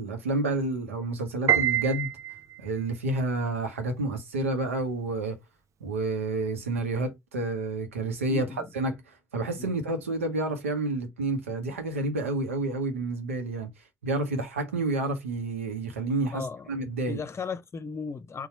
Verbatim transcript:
الافلام بقى ال- او المسلسلات الجد اللي فيها حاجات مؤثرة بقى و... وسيناريوهات آه، كارثية تحزنك. فبحس ان طه دسوقي ده بيعرف يعمل الاتنين، فدي حاجة غريبة قوي قوي قوي بالنسبة لي يعني. بيعرف يضحكني ويعرف ي... يخليني حاسس ان انا اه، متضايق. يدخلك في المود.